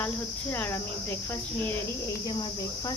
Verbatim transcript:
কাল হচ্ছে আর আমি ব্রেকফাস্ট নিয়ে রেডি। এই যে আমার ব্রেকফাস্ট।